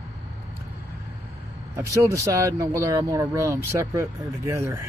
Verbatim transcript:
I'm still deciding on whether I'm going to run them separate or together.